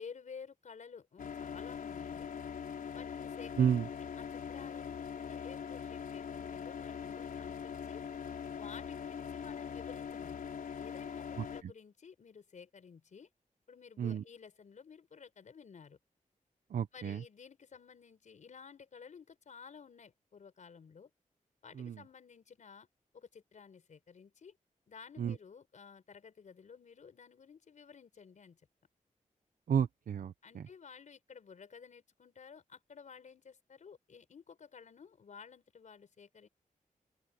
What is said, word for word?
వేరు వేరు కళలు హ్మ్, చాలా ఉన్నాయి. వాటిని హ్మ్. సేకరించి ఆ చిత్రాలను ఏదో షేప్ చేసేటట్టు వాటిని పంపించి, వాటి గురించి వాళ్ళని వివరించమని. ఏదైనా ఒక కళ ఓకే. గురించి మీరు సేకరించి, ఇప్పుడు మీరు బు హ్మ్. ఈ లెసన్‌లో మీరు బుర్రకథ విన్నారు. ఓకే. మరి దీనికి సంబంధించి ఇలాంటి కళలు ఇంకా చాలా ఉన్నాయి పూర్వకాలంలో. వాటికి హ్మ్. సంబంధించిన ఒక చిత్రాన్ని సేకరించి, దాన్ని హ్మ్. మీరు ఆహ్, తరగతి గదిలో మీరు దాని గురించి వివరించండి అని చెప్తాం. ఓకే. ఓకే. అంటే వాళ్ళు ఇక్కడ బుర్రకథ నేర్చుకుంటారు. అక్కడ వాళ్ళేం చేస్తారు, ఎ ఇంకొక కళను వాళ్ళంతట వాళ్ళు సేకరి